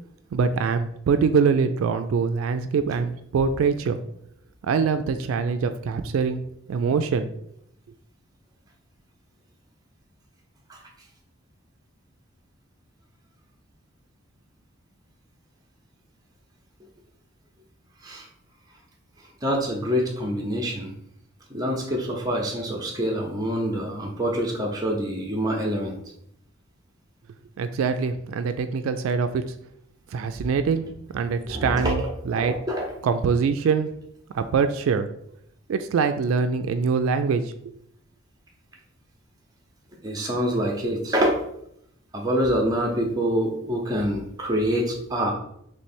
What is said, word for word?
but I am particularly drawn to landscape and portraiture. I love the challenge of capturing emotion. That's a great combination. Landscapes offer a sense of scale and wonder, and portraits capture the human element. Exactly, and the technical side of it's fascinating. Understanding light, composition, aperture. It's like learning a new language. It sounds like it. I've always admired people who can create art